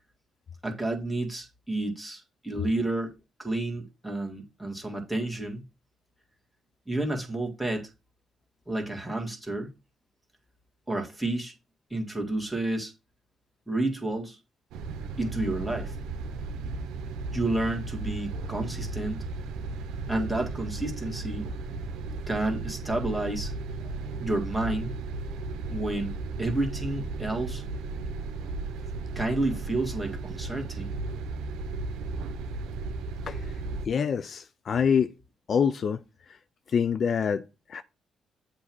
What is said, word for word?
A cat needs its litter clean and, and some attention. Even a small pet like a hamster or a fish introduces rituals into your life. You learn to be consistent, and that consistency can stabilize your mind when everything else kindly feels like uncertain. Yes, I also think that